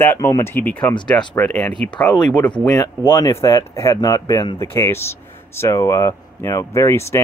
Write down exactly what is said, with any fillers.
that moment he becomes desperate, and he probably would have win won if that had not been the case. So, uh, you know, very standard.